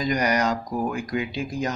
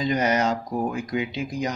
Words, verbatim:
जो है आपको इक्वेटिक या